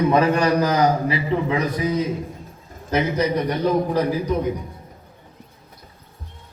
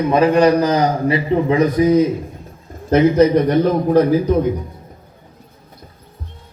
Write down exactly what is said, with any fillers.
ಮರಗಳನ್ನು ನೆಟ್ಟು ಬೆಳೆಸಿ ತೆಗಿತಾ ಇದ್ದದೆಲ್ಲವೂ ಕೂಡ ನಿಂತು ಹೋಗಿದೆ.